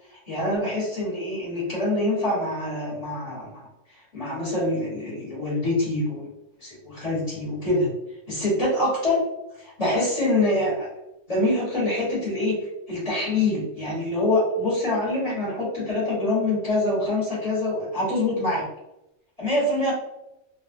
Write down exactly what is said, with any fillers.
يعني أنا باحس إن إيه، إن الكلام ده ينفع مع مع مع مع مثلًا ال ال والدتي وس وخالتي وكده، الستات أكتر باحس إن باميل أكتر لحتّة الإيه، التحليل، يعني اللي هو بُص يا معلم إحنا هنحط تلاتة جرام من كذا و5 كذا و هتضبط معاك مية في المية